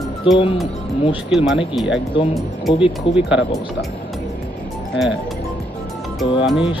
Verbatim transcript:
একদম মুশকিল মানে কি একদম খুবই খুবই খারাপ অবস্থা। হ্যাঁ, তো আমি